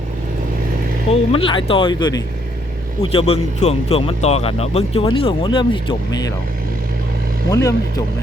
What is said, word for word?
โอ้มันหลายต่ออยู่ตัวนี่อูจะเบิ่งช่วงช่วงมันต่อกันเนาะเบิ่งจะว่าเรือหัวเรือมันสิจมแม่เราหัวเรือมันสิจม